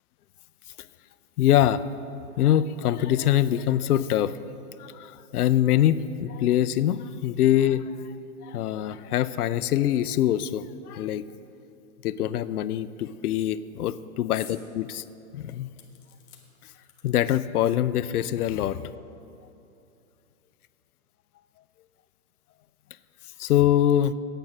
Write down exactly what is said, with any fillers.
Yeah, you know, competition has become so tough, and many players, you know, they uh, have financially issue also, like they don't have money to pay or to buy the kits. That are problem they face it a lot. So